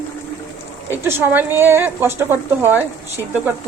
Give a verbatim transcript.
একটু সময় নিয়ে কষ্ট করতে হয়, সিদ্ধ করতে